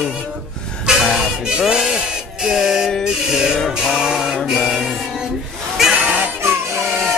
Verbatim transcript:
Happy birthday, dear Harmon.